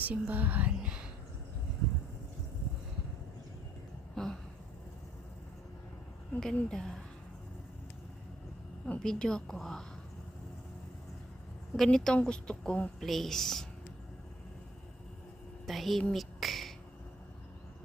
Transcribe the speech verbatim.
Simbahan. Oh. Ang ganda. Ang video ako ha. Ganito ang gusto kong place. Tahimik.